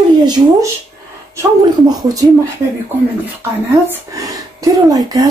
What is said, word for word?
ليا جوج. شنو نقول لكم اخوتي، مرحبا بكم عندي في القناه، ديروا لايكات